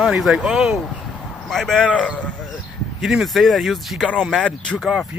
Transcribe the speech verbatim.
And he's like, oh, my bad. Uh, he didn't even say that. He was. He got all mad and took off. He